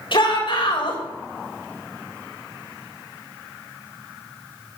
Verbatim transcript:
Come on!